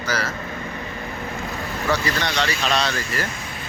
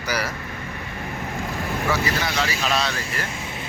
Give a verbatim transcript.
पूरा कितना गाड़ी खड़ा है देखिए।